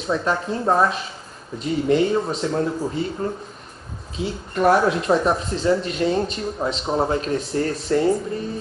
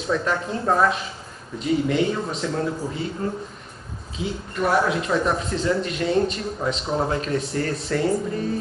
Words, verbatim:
vai estar aqui embaixo, de e-mail, você manda o currículo, que, claro, a gente vai estar precisando de gente, a escola vai crescer sempre.